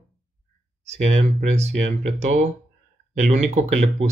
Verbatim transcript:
Siempre, siempre, todo. El único que le puse